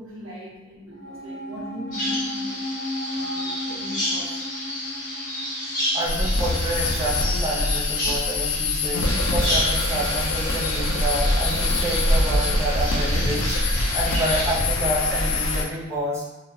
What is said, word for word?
be like in Big Boss? Like, what would you uh, think it was? I think portray a stressful balance between both the pieces. Because at the start of social media, I will take the world that I'm ready and by acting out and in the big boss.